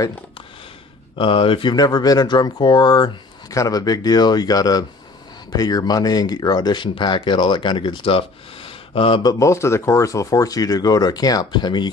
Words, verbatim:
Uh, if you've never been in drum corps, kind of a big deal. You gotta pay your money and get your audition packet, all that kind of good stuff. Uh, but most of the corps will force you to go to a camp. I mean, you